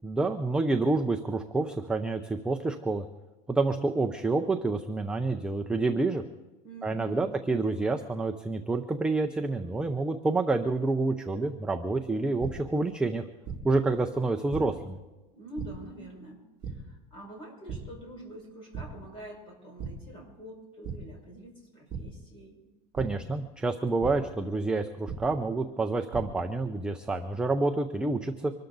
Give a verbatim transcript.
Да, многие дружбы из кружков сохраняются и после школы, потому что общий опыт и воспоминания делают людей ближе. А иногда Мгм. такие друзья становятся не только приятелями, но и могут помогать друг другу в учебе, работе или в общих увлечениях, уже когда становятся взрослыми. Ну да, наверное. А бывает ли, что дружба из кружка помогает потом найти работу или определиться с профессией? Конечно, часто бывает, что друзья из кружка могут позвать в компанию, где сами уже работают или учатся.